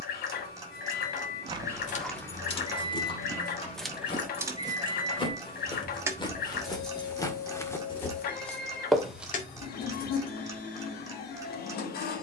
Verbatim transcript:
(no speech)